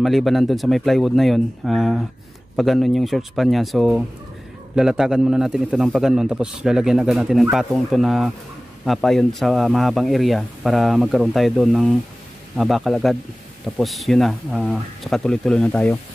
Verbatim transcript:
Maliban nandun sa may plywood na yun, uh, pag ganun yung short span niya, so lalatagan muna natin ito ng pag ganun, tapos lalagyan agad natin ng patong ito na uh, payon sa uh, mahabang area para magkaroon tayo doon ng uh, bakal agad. Tapos yun na, uh, tsaka tuloy-tuloy na tayo.